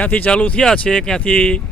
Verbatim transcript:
ક્યાંથી ચાલુ થયા છે, ક્યાંથી